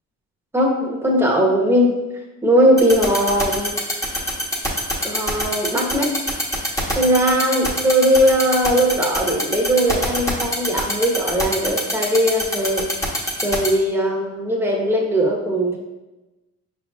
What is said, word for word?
Không, con chó mình nuôi bị họ, họ bắt mất. Thành ra tôi đi uh, lúc đó đến bây giờ là em không dám nuôi chó lại nữa, tại vì uh, sợ sợ bị uh, như vậy một lần nữa cũng